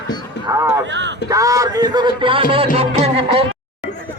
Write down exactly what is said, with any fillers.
चार